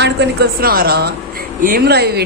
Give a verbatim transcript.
ఆడుకొని వస్తున్నారా? ఏం రా